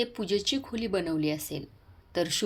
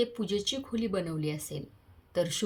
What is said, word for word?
पूजेची खोली बनवली असेल तर